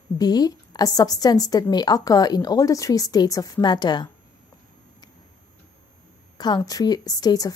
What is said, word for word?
B. A substance that may occur in all the three states of matter. Khang three states of